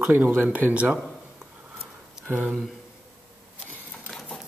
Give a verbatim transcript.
Clean all them pins up. Um,